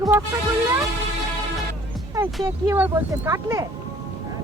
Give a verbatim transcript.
বক্সা করলে সে কি আবার বলছে কাটলে